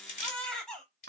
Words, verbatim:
(no speech)